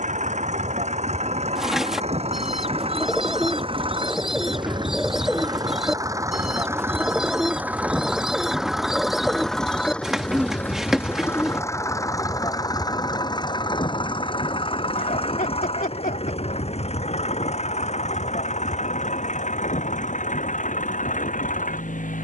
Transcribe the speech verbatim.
(no speech)